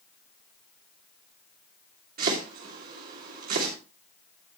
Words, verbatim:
(no speech)